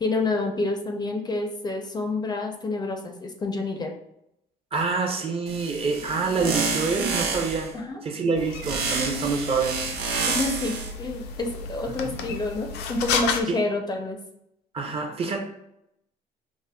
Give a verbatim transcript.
Tiene una de vampiros también que es eh, Sombras Tenebrosas, es con Johnny Depp. Ah, sí. eh, ah, la dirigió él, no sabía. Ajá. Sí, sí, la he visto. También está muy suave. Sí, es otro estilo, ¿no? Un poco más Sí. ligero, tal vez. Ajá, fíjate.